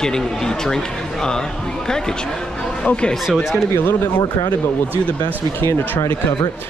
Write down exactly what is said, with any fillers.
getting the drink uh, package. Okay, so it's going to be a little bit more crowded, but we'll do the best we can to try to cover it.